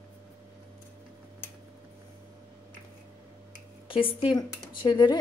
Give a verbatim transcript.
Kestiğim şeyleri